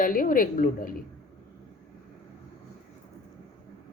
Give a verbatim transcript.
डाली और एक ब्लू डाली।